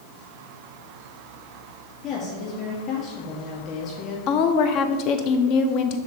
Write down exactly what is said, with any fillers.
Yes, it is very fashionable nowadays for young people. All were happy to eat a new winter